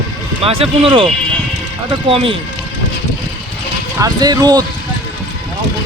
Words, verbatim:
মাসে পনেরো, তো কমই। আর যে রোদ